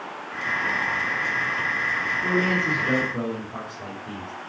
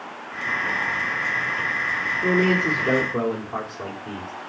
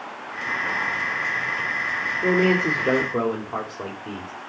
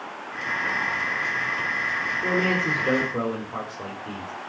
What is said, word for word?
Romance is built well in parks like these.